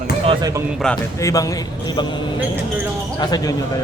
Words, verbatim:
Oh, sa ibang bracket. Eh, ibang ibang Junior lang ako. Ah, sa junior kayo.